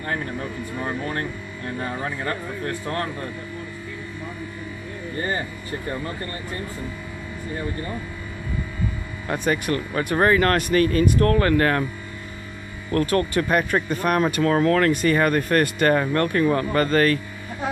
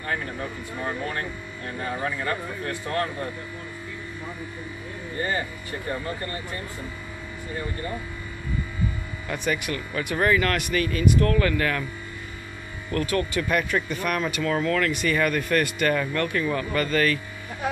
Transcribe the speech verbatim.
Aiming at milking tomorrow morning and uh, running it up for the first time, but yeah, check our milking tents and see how we get on. That's excellent. Well, it's a very nice, neat install, and um, we'll talk to Patrick, the farmer, tomorrow morning, see how the first uh, milking went. But the